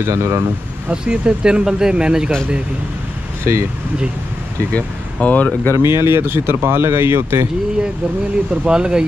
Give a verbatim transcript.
जानवरों ਨੂੰ ਅਸੀਂ ਇੱਥੇ ਤਿੰਨ ਬੰਦੇ ਮੈਨੇਜ ਕਰਦੇ ਹੈਗੇ। ਸਹੀ ਹੈ ਜੀ, ठीक है। और गर्मियों लिए तुसी तरपाल लगाई है उत्ते? जी ये गर्मियों लिए तरपाल लगाई